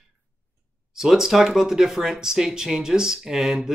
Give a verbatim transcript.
So let's talk about the different state changes and the